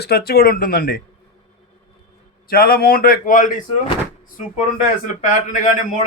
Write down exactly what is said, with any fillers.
Stretch కూడా ఉంటుందండి. చాలా బాగుంటాయి క్వాలిటీస్, సూపర్ ఉంటాయి అసలు. ప్యాటర్న్ కానీ మోడల్